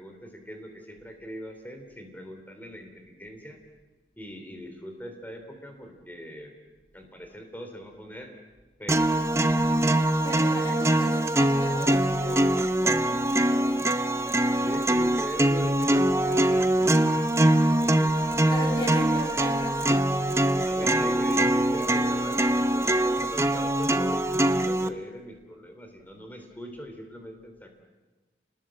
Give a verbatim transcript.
Pregúntese qué es lo que siempre ha querido hacer sin preguntarle a la inteligencia y, y disfruta esta época porque al parecer todo se va a poner feo. De mis problemas, si no, no me escucho y simplemente se acaba.